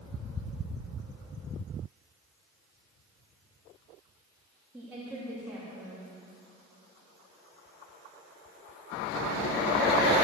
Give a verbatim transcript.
He entered the temple.